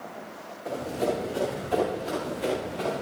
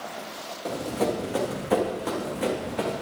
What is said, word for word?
(no speech)